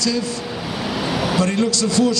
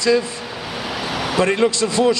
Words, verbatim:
but it looks unfortunate.